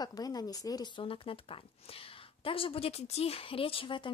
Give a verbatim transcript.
как вы нанесли рисунок на ткань. Также будет идти речь в этом